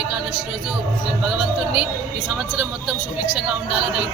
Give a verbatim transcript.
ఏకాదశి రోజు నేను భగవంతుడిని ఈ సంవత్సరం మొత్తం సుభిక్షంగా ఉండాలి.